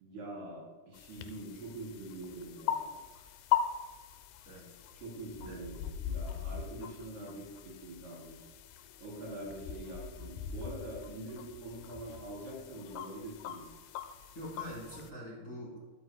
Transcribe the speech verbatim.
Ya bir şey değil mi? Çok üzülüyorum ya. Evet. Çok üzülüyorum. Ya arkadaşımın annesi kötü kalmış. O kadar da şey yaptım. Bu arada indirim kuponu falan alacaksanız alabilirsiniz. Yok hayır bu seferlik bu